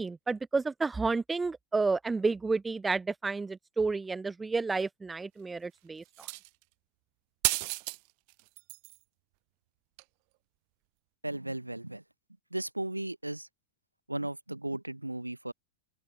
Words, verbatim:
but because of the haunting uh, ambiguity that defines its story and the real life nightmare it's based on. Well, well, well, well. This movie is one of the goated movie for